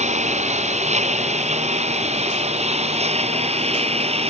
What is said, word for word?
(no speech)